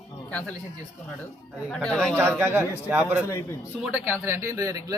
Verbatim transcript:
Cancellation చేసుకున్నాడు. Suo motu cancel అంటే regular